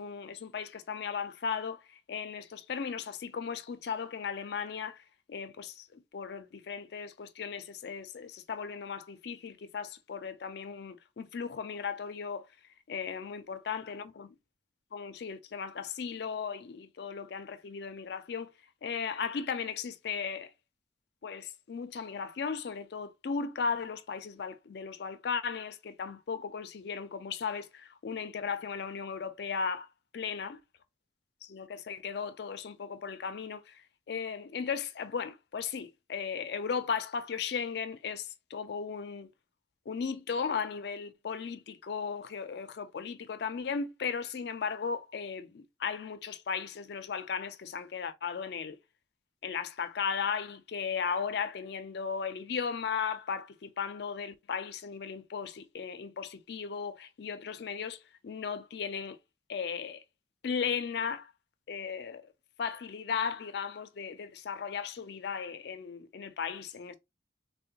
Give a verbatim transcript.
un, es un país que está muy avanzado en estos términos, así como he escuchado que en Alemania Eh, pues por diferentes cuestiones es, es, se está volviendo más difícil, quizás por eh, también un, un flujo migratorio eh, muy importante, ¿no? Con, con sí, los temas de asilo y todo lo que han recibido de migración. Eh, aquí también existe pues mucha migración, sobre todo turca, de los países de los Balcanes, que tampoco consiguieron, como sabes, una integración en la Unión Europea plena, sino que se quedó todo eso un poco por el camino. Eh, entonces, bueno, pues sí, eh, Europa, espacio Schengen, es todo un, un hito a nivel político, ge, geopolítico también, pero sin embargo eh, hay muchos países de los Balcanes que se han quedado en, el, en la estacada y que ahora, teniendo el idioma, participando del país a nivel imposi, eh, impositivo y otros medios, no tienen eh, plena eh, facilidad, digamos, de, de desarrollar su vida en, en el país. En